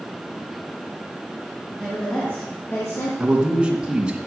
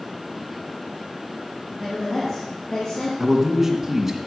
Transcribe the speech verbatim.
Nevertheless, they said, I will do as you please.